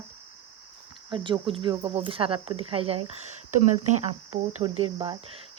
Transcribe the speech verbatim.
और जो कुछ भी होगा वो भी सारा आपको दिखाया जाएगा। तो मिलते हैं आपको थोड़ी देर बाद